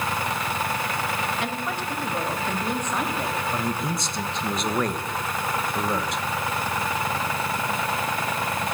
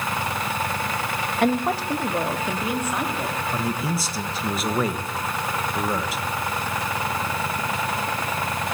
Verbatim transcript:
And what in the world can be inside of it? On the instant he was awake, alert.